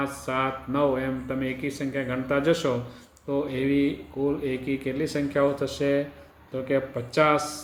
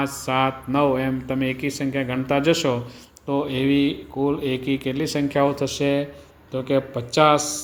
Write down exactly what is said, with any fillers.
સાત નવ એમ તમે એકી સંખ્યા ગણતા જશો તો એવી કુલ એકી કેટલી સંખ્યાઓ થશે તો કે પચાસ